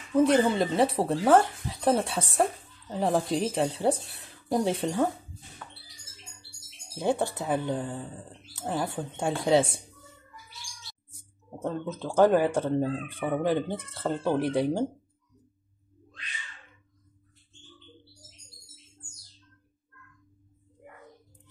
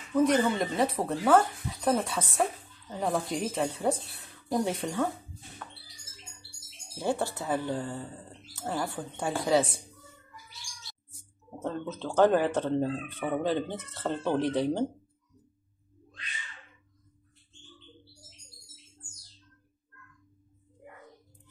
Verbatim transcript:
ونديرهم البنات فوق النار حتى نتحصل على لابيري تاع الفراس، ونضيف لها العطر تاع اه عفوا تاع الفراس، عطر البرتقال وعطر الفراوله البنات يتخلطوا لي دائما.